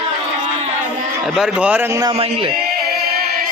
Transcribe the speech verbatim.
এবার ঘর আংনা মাইংলে